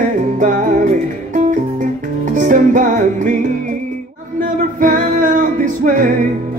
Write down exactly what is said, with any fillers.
Stand by me, stand by me. I've never felt this way.